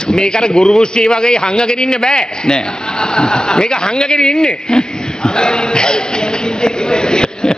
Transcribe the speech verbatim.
මේක අර ගුරු මුස්ටි වගේ හංගගෙන ඉන්න බෑ නෑ මේක හංගගෙන ඉන්නේ